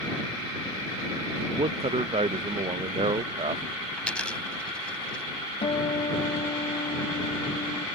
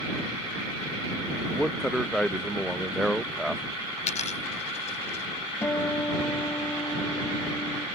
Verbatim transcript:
The woodcutter guided him along a narrow path.